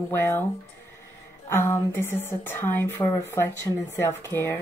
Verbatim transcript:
well. Um, this is a time for reflection and self-care.